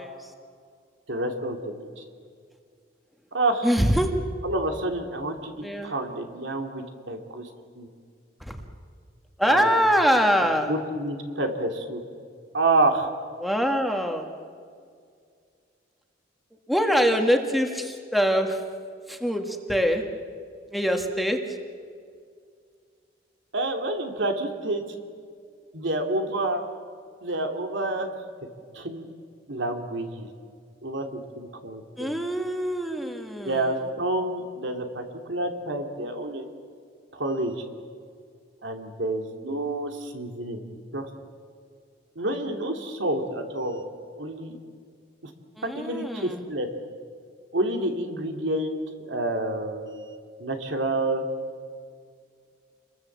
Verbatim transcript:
The rest of it. Ah, all of a sudden, I want to eat Yeah. pounded yam with egusi, goat Ah! meat pepper soup. Ah, Wow. What are your native uh, foods there in your state? eh, when in Plateau State, they're over, they're over fifteen languages, over fifteen cultures. There are Mm. some, there's a particular tribe, they're always porridge, and there's no seasoning, just no, no salt at all. Only, practically Mm. tasteless. Only the ingredient, uh, natural